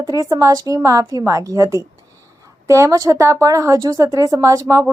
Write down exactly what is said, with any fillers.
ક્ષત્રિય સમાજની માફી માંગી હતી. તેમ છતાં પણ હજુ ક્ષત્રિય સમાજમાં